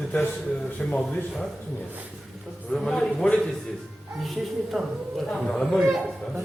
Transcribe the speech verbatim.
Ty też się modlisz, tak? Czy nie? Wy modlitесь здесь? Здесь не там. Ale modlisz, tak?